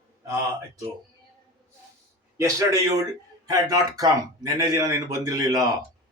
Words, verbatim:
ಆಯಿತು. Yesterday you had not come. ನೆನ್ನೆ ದಿನ ನೀನು ಬಂದಿರಲಿಲ್ಲ.